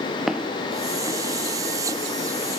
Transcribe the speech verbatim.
(no speech)